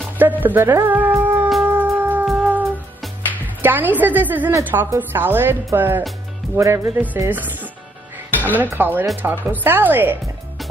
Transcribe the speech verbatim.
Da-da-da-da. Danny says this isn't a taco salad, but whatever this is, I'm gonna call it a taco salad.